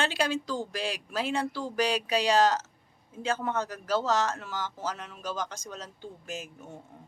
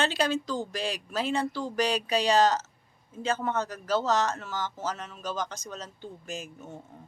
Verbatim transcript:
Lagi kaming tubig, mahinang tubig kaya hindi ako makakagawa ng mga kung ano-anong gawa kasi walang tubig, oo.